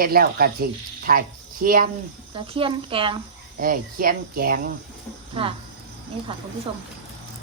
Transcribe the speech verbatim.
เสร็จแล้วก็สิถ่ายเคี่ยนจะเคี่ยนแกงเอ้ยเคี่ยนแกงค่ะนี่ค่ะคุณผู้ชม